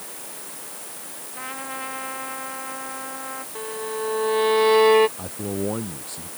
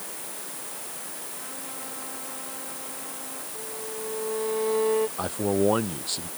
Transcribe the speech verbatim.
I forewarn you, see.